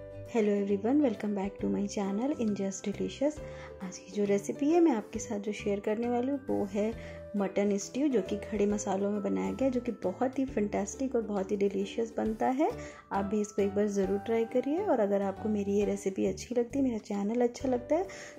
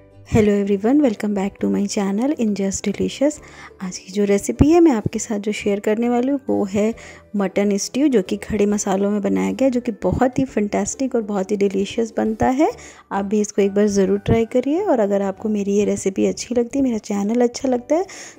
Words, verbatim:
Hello everyone, welcome back to my channel in just delicious. आज की जो recipe है मैं आपके साथ जो शेयर करने वाली हूँ वो है मटन स्ट्यू, जो कि खड़े मसालों में बनाया गया, जो कि बहुत ही फैंटास्टिक और बहुत ही डिलीशियस बनता है। आप भी इसको एक बार ज़रूर ट्राई करिए। और अगर आपको मेरी ये रेसिपी अच्छी लगती है, मेरा चैनल अच्छा लगता है,